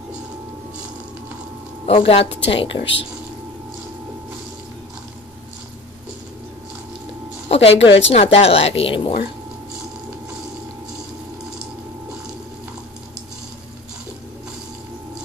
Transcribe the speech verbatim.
Oh god, the tankers. Okay, good, it's not that laggy anymore.